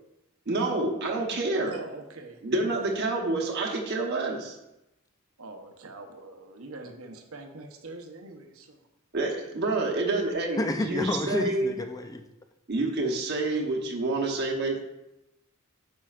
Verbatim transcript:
No, I don't care. Oh, okay. They're not the Cowboys, so I could care less. Oh, the Cowboys. You guys are getting spanked next Thursday anyway, so. Hey, bro, it doesn't. Hey, you, Yo, say, you can say what you want to say, mate.